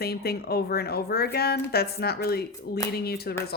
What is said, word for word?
same thing over and over again, that's not really leading you to the result.